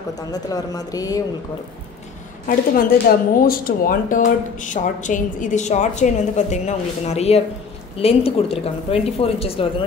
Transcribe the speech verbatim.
தங்கத்தில் வர மாதிரியே உங்களுக்கு வரும். அடுத்து வந்து the most wanted short chains. இது ஷார்ட் செயின் வந்து பார்த்திங்கன்னா உங்களுக்கு நிறைய லென்த்து கொடுத்துருக்காங்க. டுவெண்ட்டி ஃபோர் இன்ச்சஸில் வருது.